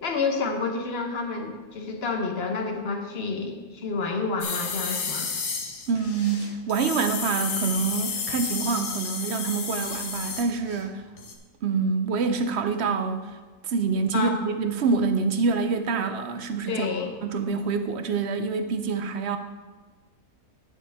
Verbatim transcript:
那你有想过就是让他们就是到你的那个地方去去玩一玩啊这样子吗？嗯，玩一玩的话，可能看情况，可能让他们过来玩吧。但是，嗯，我也是考虑到自己年纪越、嗯、父母的年纪越来越大了，是不是就准备回国之类的？因为毕竟还要